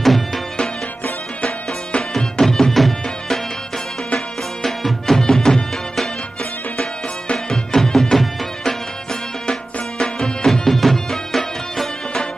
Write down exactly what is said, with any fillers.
(no speech)